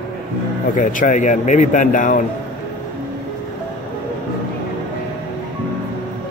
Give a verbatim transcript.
Okay, try again. Maybe bend down.